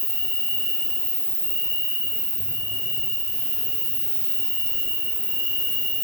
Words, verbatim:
(no speech)